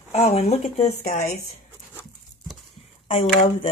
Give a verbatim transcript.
Oh, and look at this, guys. I love this.